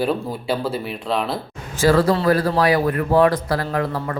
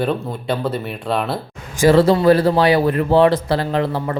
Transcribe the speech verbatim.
വെറും നൂറ്റമ്പത് മീറ്ററാണ്. ചെറുതും വലുതുമായ ഒരുപാട് സ്ഥലങ്ങൾ നമ്മുടെ